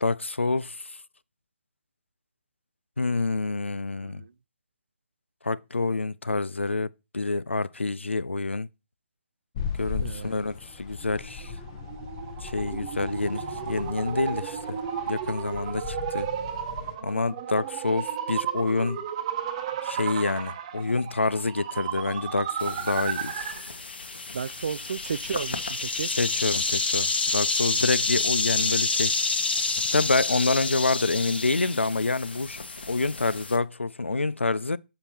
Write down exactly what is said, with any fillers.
Dark Souls. Hmm. Farklı oyun tarzları. Biri R P G oyun. Görüntüsü Evet. görüntüsü güzel. Şey güzel. Yeni, yeni, yeni değil de işte. Yakın zamanda çıktı. Ama Dark Souls bir oyun şeyi yani. Oyun tarzı getirdi. Bence Dark Souls daha iyi. Dark Souls'u seçiyor musun peki? Seçiyorum seçiyorum. Dark Souls direkt bir o yani böyle şey. Tabii ben ondan önce vardır emin değilim de ama yani bu oyun tarzı Dark Souls'un oyun tarzı